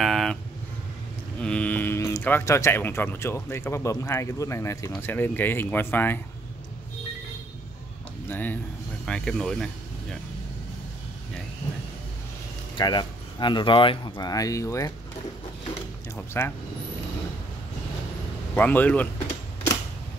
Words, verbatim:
à, um, các bác cho chạy vòng tròn một chỗ. Đây các bác bấm hai cái nút này này thì nó sẽ lên cái hình wifi. Đấy, wifi kết nối này. Đấy. Đấy. Cài đặt Android hoặc là iOS cái hộp xác quá mới luôn.